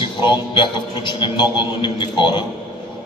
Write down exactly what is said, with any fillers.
Синхрон бяха включени много анонимни хора.